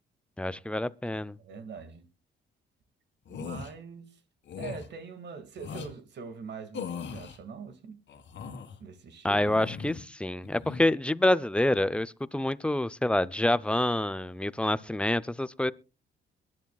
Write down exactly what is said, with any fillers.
Eu acho que vale a pena. Verdade. Mas. É, tem uma. Você ouve mais música internacional, assim? Desse Ah, eu acho estilo? que sim. É porque de brasileira eu escuto muito, sei lá, Djavan, Milton Nascimento, essas coisas.